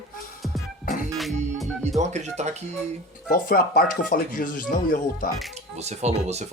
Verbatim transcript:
E, e não acreditar que... Qual foi a parte que eu falei que Jesus não ia voltar? Você falou, você